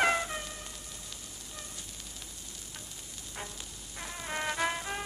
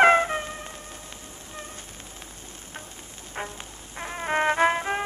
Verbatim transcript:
(no speech)